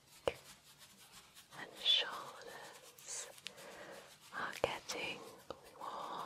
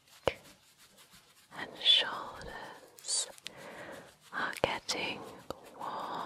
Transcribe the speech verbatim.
and shoulders are getting warm.